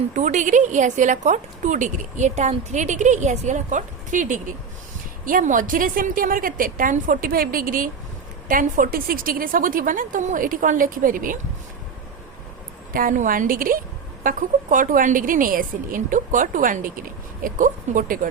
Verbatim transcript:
Two degree, ये आसीगला cut two degree, ये tan three degree, ये आसीगला कट थ्री डिग्री। या मझिरे सेमती हमर केते tan forty five degree, tan forty six degree सब थिबा ना। तो मु एठी कोन लिखि परिबी tan वन डिग्री पाखु को cot वन डिग्री नै आसिली इनटू cot वन डिग्री एको गोटे